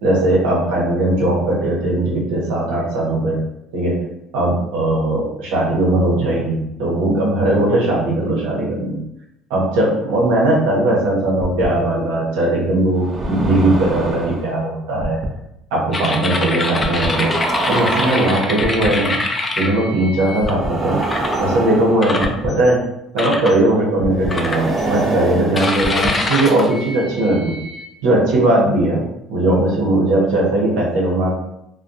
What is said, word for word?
जैसे आप फाइनली हम जॉब कर रहे थे, मुझे कितने सात आठ साल हो गए, ठीक है। अब अ, शादी की उम्र हो जाएगी, तो वो अब घर में बोल रहे शादी कर लो शादी कर लो। अब जब और मैं ना इतना भी वैसा इंसान हूँ प्यार वाला, चल एकदम वो बिलीव करने वाला कि प्यार होता है, आपको पार्टनर चाहिए साथ में होगा। अब ऐसे में यहाँ पे जो है ना, ये लोग तीन चार साल साथ में थे, ऐसा देखो वो है ना, पता है मैं ना करियर ओरिएंटेड हूँ, मैं करियर पे ध्यान देता हूँ। मुझे और भी चीज़ अच्छी लगी, जो अच्छी बात भी है, मुझे ऑब्वियसली मुझे अब ऐसा है कि पैसे कमा